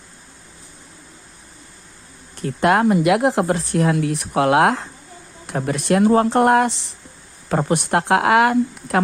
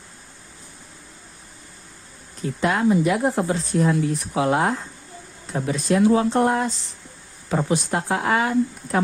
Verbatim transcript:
Kita menjaga kebersihan di sekolah, kebersihan ruang kelas, perpustakaan, kamar